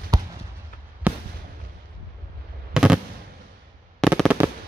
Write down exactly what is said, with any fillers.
(no speech)